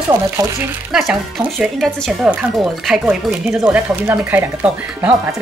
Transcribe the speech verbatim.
是我们的头巾。那想同学应该之前都有看过我开过一部影片，就是我在头巾上面开两个洞，然后把这个